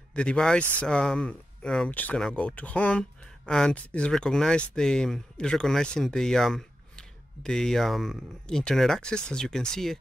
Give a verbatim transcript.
the device, um, uh, which is gonna go to home, and is recognized the is recognizing the um, the um, internet access, as you can see.